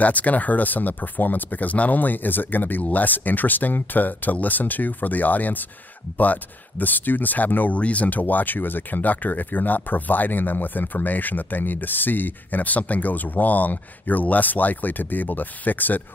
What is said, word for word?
that's going to hurt us in the performance, because not only is it going to be less interesting to, to listen to for the audience, but the students have no reason to watch you as a conductor if you're not providing them with information that they need to see. And if something goes wrong, you're less likely to be able to fix it